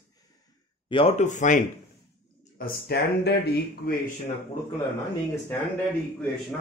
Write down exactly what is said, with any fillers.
You have to find a standard equation. கொடுக்கலனா நீங்க standard equation